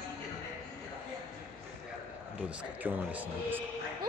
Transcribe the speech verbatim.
どうですか、今日のレッスンどうですか？